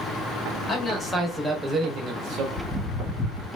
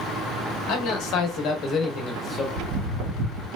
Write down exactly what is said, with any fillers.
I've not sized it up as anything else, so